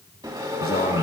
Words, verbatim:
So.